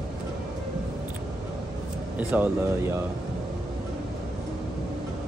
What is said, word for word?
It's all love, y'all.